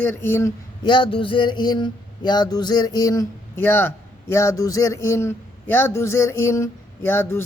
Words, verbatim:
in yeah দুজের in yeah দুজের in yeah yeah দুজের in yeah দুজের in yeah Dooj